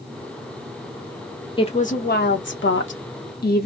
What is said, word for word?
It was a wild spot, even